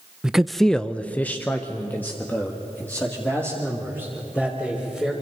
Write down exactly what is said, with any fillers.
We could feel the fish striking against the boat in such vast numbers that they